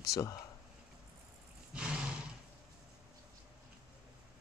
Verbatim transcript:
So